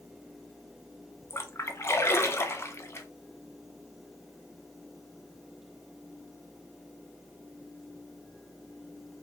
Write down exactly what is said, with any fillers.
(no speech)